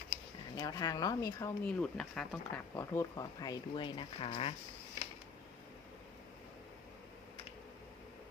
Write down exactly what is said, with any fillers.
แนวทางเนาะมีเข้ามีหลุดนะคะต้องกราบขอโทษขออภัยด้วยนะคะ